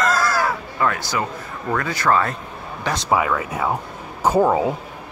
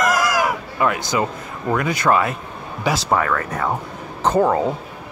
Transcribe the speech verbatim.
All right, so we're gonna try Best Buy right now. Coral